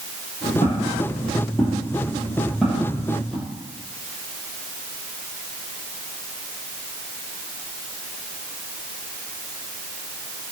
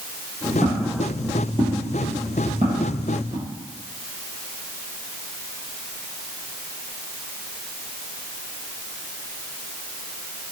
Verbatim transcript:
(no speech)